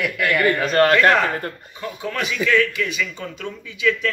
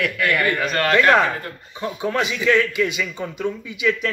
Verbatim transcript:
Venga, ¿cómo así que, que se encontró un billete